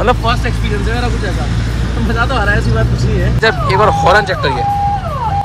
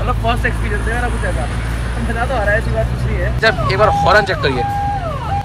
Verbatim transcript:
मतलब first experience है मेरा कुछ ऐसा, तो मजा तो आ रहा है, ऐसी बात कुछ नहीं है। जब एक बार हॉर्न चेक करिए,